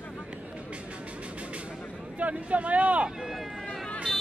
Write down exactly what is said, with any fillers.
점 점 와요.